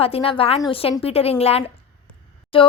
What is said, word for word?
பார்த்தீங்கன்னா van send Peter England. So